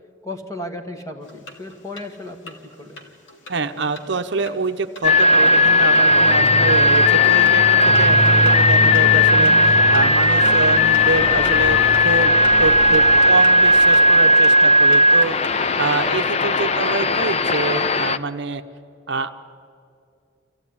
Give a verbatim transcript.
কষ্ট লাগাটাই স্বাভাবিক। তো এরপরে আসলে আপনি কি করলেন? হ্যাঁ, আ তো আসলে ওই যে ক্ষতটা ওটা কিন্তু আমার মনে এখনো রয়েছে। তো এইটার থেকে এখন কিন্তু দেখা যায় যে আসলে আ মানুষজনদের আসলে খুব, খুব, খুব কম বিশ্বাস করার চেষ্টা করি। তো আ এক্ষেত্রে যেটা হয় কি যে আ মানে আ